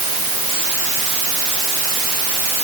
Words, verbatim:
(no speech)